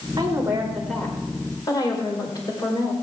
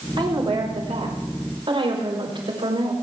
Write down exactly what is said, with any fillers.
I am aware of the fact, but I overlooked the formality.